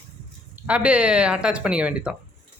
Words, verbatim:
அப்படியே அட்டாச் பண்ணிக்க வேண்டியதான்.